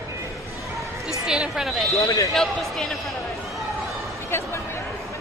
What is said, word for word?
Just stand in front of it. You want me to? Nope, just stand in front of it. Because when we